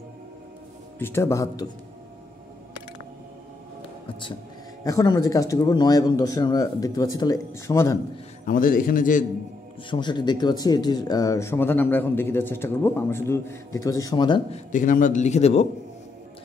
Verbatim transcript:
পৃষ্ঠা বাহাত্তর। আচ্ছা, এখন আমরা যে কাজটি করব নয় এবং দশের আমরা দেখতে পাচ্ছি, তাহলে সমাধান আমাদের এখানে যে সমস্যাটি দেখতে পাচ্ছি এটির সমাধান আমরা এখন দেখিয়ে দেওয়ার চেষ্টা করব। আমরা শুধু দেখতে পাচ্ছি সমাধান, তো এখানে আমরা লিখে দেব